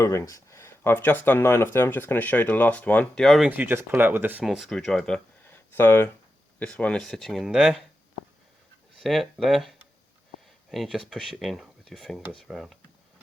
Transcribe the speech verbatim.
O-rings. I've just done nine of them. I'm just going to show you the last one. The O-rings you just pull out with a small screwdriver. So this one is sitting in there. See it there? And you just push it in with your fingers around.